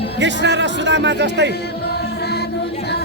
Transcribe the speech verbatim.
कृष्ण र सुदामा जस्तै